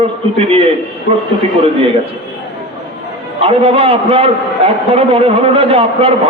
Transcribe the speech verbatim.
প্রস্তুতি নিয়ে প্রস্তুতি করে দিয়ে গেছে। আরে বাবা, আপনার একবারে মনে হলো না যে আপনার